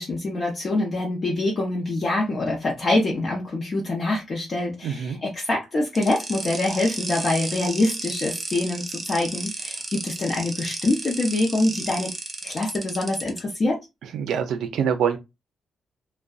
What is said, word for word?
Simulationen werden Bewegungen wie Jagen oder Verteidigen am Computer nachgestellt. Mhm. Exakte Skelettmodelle helfen dabei, realistische Szenen zu zeigen. Gibt es denn eine bestimmte Bewegung, die deine Klasse besonders interessiert? Ja, also die Kinder wollen